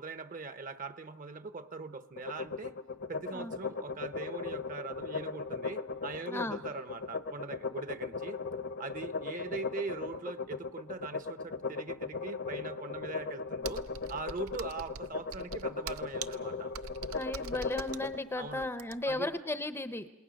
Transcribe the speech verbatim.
మొదలైనప్పుడు ఇలా కార్తీక మాసం మొదలైనప్పుడు కొత్త రూట్ వస్తుంది. ఎలా అంటే ప్రతి సంవత్సరం ఒక దేవుడి యొక్క రథం ఏనుగు ఉంటుంది. ఆ ఏనుగు వదులుతారనమాట కొండ దగ్గర గుడి దగ్గర నుంచి. అది ఏదైతే ఈ రూట్ లో ఎత్తుక్కుంటే దాని ఇష్టం తిరిగి తిరిగి పైన కొండ మీద వెళ్తుందో ఆ రూట్ ఆ ఒక్క సంవత్సరానికి పెద్ద భాగం అయ్యింది అనమాట. ఉందండి కథ. అంటే ఎవరికి తెలియదు ఇది.